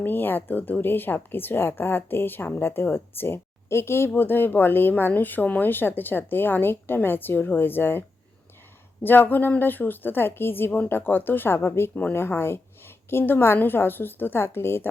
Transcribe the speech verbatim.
আমি এত দূরে সব কিছু একা হাতে সামলাতে হচ্ছে। একেই বোধহয় বলে মানুষ সময়ের সাথে সাথে অনেকটা ম্যাচিওর হয়ে যায়। যখন আমরা সুস্থ থাকি জীবনটা কত স্বাভাবিক মনে হয়, কিন্তু মানুষ অসুস্থ থাকলে